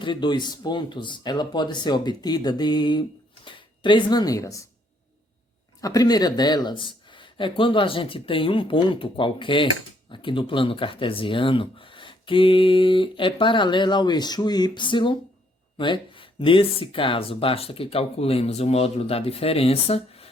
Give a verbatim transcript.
entre dois pontos, ela pode ser obtida de três maneiras. A primeira delas é quando a gente tem um ponto qualquer, aqui no plano cartesiano, que é paralelo ao eixo Y, né? Nesse caso, basta que calculemos o módulo da diferença,